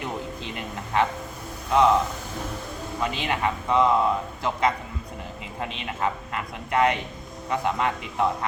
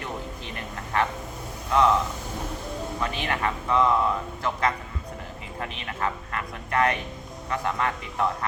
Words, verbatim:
อยู่อีกทีหนึ่งนะครับก็วันนี้นะครับก็จบการนำเสนอเพียงเท่านี้นะครับหากสนใจก็สามารถติดต่อ